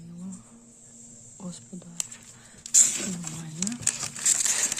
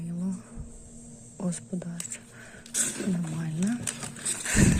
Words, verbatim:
Господарство нормально.